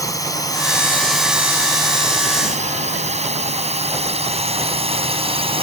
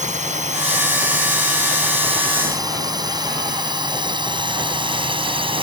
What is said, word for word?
(no speech)